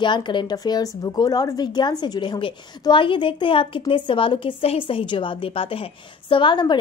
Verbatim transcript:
ज्ञान, current affairs, भूगोल और विज्ञान से जुड़े होंगे। तो आइए देखते हैं आप कितने सवालों के सही सही जवाब दे पाते हैं। सवाल नंबर